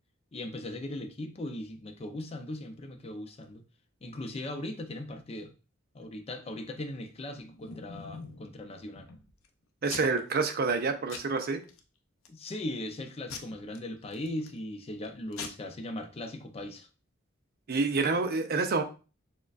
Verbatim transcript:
Y empecé a seguir el equipo y me quedó gustando, siempre me quedó gustando. Inclusive ahorita tienen partido. Ahorita, ahorita tienen el clásico contra, contra Nacional. ¿Es el clásico de allá, por decirlo así? Sí, es el clásico más grande del país y se, llama, lo, se hace llamar Clásico Paisa. Y, y en, en este